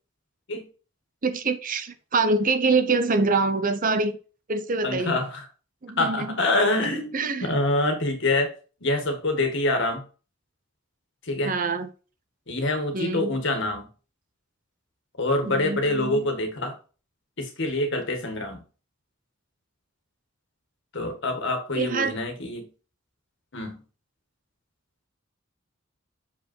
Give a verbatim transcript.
पंखे के लिए क्यों संग्राम होगा? सॉरी, फिर से पंखा। बताइए। हाँ, ठीक है। यह सबको देती आराम, ठीक है? हाँ। यह ऊँची तो हुँ। ऊँचा नाम और हुँ, बड़े-बड़े लोगों हुँ। को देखा, इसके लिए करते संग्राम। तो अब आपको ये यार, बूझना है कि हुँ,